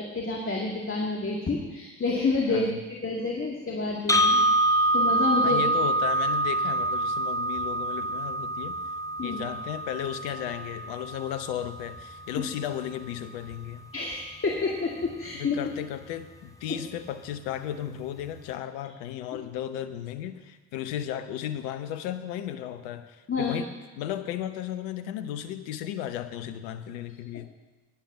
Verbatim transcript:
के जहाँ पहले दुकान में गई थी, लेकिन मैं हाँ। देखती थी दस जगह, उसके बाद नहीं, तो मज़ा हाँ, मुझे ये तो होता है, मैंने देखा है, मतलब जैसे मम्मी लोगों में लड़कियों में आदत होती है कि हम्म, जाते हैं पहले उसके यहाँ जाएंगे, मान लो उसने बोला सौ रुपए, ये लोग सीधा बोलेंगे बीस रुपए देंगे। फिर करते करते तीस पे पच्चीस पे आके एकदम रो देगा, चार बार कहीं और इधर उधर घूमेंगे, फिर उसी से जाके उसी दुकान में सबसे ज्यादा तो वहीं मिल रहा होता है। फिर वहीं, हाँ मतलब कई बार तो ऐसा होता है, मैंने देखा है ना, दूसरी तीसरी बार जाते हैं उसी दुकान के लेने के लिए।